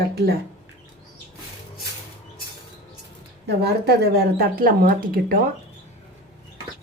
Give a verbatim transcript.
தட்டில் இந்த வறுத்ததை வேறு தட்டில் மாற்றிக்கிட்டோம்.